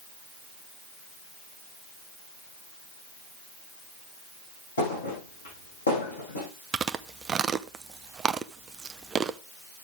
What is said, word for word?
(no speech)